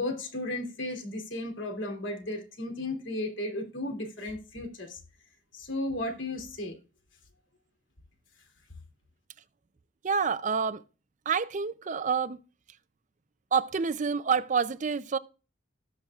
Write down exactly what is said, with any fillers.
Both students faced the same problem, but their thinking created two different futures. So, what do you say? Yeah, um, I think uh, um, optimism or positive. Uh,